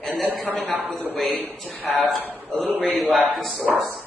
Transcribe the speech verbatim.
and then coming up with a way to have a little radioactive source.